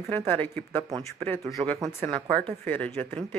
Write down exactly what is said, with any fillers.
enfrentar a equipe da Ponte Preta. O jogo aconteceu na quarta-feira, dia trinta